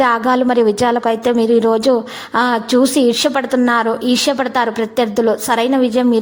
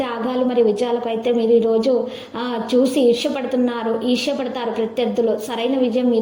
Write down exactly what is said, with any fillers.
త్యాగాలు మరియు విజయాలకు అయితే మీరు ఈరోజు చూసి ఈర్ష్యపడుతున్నారు ఈర్ష్యపడతారు ప్రత్యర్థులు. సరైన విజయం